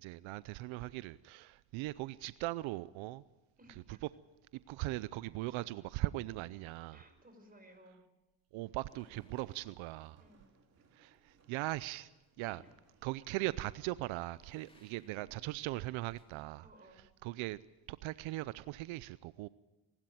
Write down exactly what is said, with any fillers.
이제 나한테 설명하기를 니네 거기 집단으로 어? 그 불법 입국한 애들 거기 모여가지고 막 살고 있는 거 아니냐. 더 수상해. 어. 어, 막 또 이렇게 몰아붙이는 거야. 응. 야, 씨, 야, 거기 캐리어 다 뒤져봐라. 캐리어, 이게 내가 자초지종을 설명하겠다. 어, 어. 거기에 토탈 캐리어가 총 세 개 있을 거고,